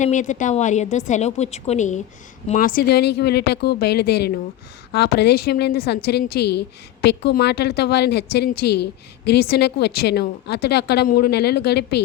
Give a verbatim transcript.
మీదట వారి యొద్ద సెలవు పుచ్చుకొని మాసిదోనికి వెళ్ళుటకు బయలుదేరెను. ఆ ప్రదేశంలో సంచరించి పెక్కు మాటలతో వారిని హెచ్చరించి గ్రీసునకు వచ్చెను. అతడు అక్కడ మూడు నెలలు గడిపి